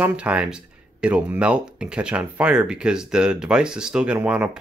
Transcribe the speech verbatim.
sometimes it'll melt and catch on fire because the device is still going to want to